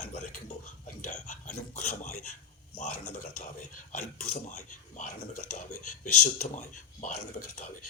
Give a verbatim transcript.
ഞാൻ വരയ്ക്കുമ്പോൾ അതിൻ്റെ അനുഗ്രഹമായി മാറണമേ കർത്താവേ, അത്ഭുതമായി മാറണമേ കർത്താവേ, വിശുദ്ധമായി മാറണമേ കർത്താവേ.